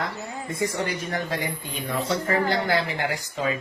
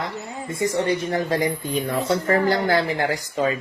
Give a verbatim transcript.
Yes. This is original Valentino. Confirm lang namin na restored